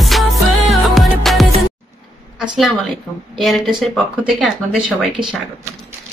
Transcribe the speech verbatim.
আসসালামু আলাইকুম, এয়ার এর পক্ষ থেকে আপনাদের সবাইকে স্বাগত।